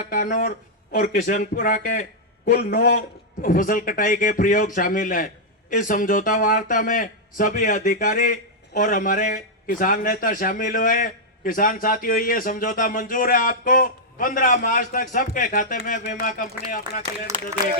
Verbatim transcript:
कानौर और किशनपुरा के कुल नौ फसल कटाई के प्रयोग शामिल हैं। इस समझौता वार्ता में सभी अधिकारी और हमारे किसान नेता शामिल हुए। किसान साथियों, ये समझौता मंजूर है आपको। पंद्रह मार्च तक सबके खाते में बीमा कंपनी अपना क्लेम दे देगी।